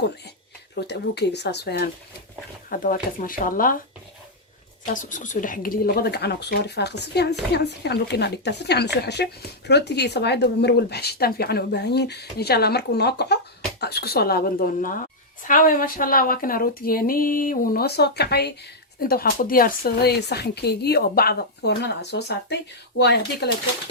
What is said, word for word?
كم روت أبوكي قصاص ويان هذا واكس ما شاء الله ساس اسكو دح غلي لبدا غعنا كسوري فاقس في عن في عن في عن روكينا دغتا في عن سو حشه روتيغي سبايدو بمر ول بحشتان في عن وباهين ان شاء الله markuu noo kaco isku soo laaban doonaa saxaabay ma sha Allah waa kana rootigeeni uu noo soo kacay inta waxa ku diyaarsaday saxankeegi oo bacda foornada soo saartay waa hadii kale